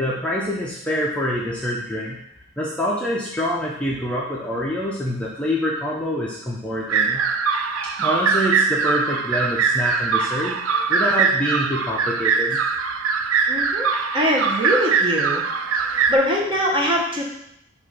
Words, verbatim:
The pricing is fair for a dessert drink. Nostalgia is strong if you grew up with Oreos, and the flavor combo is comforting. Honestly, it's the perfect blend of snack and dessert without being too complicated. Mm-hmm. I agree with you. But right now, I have to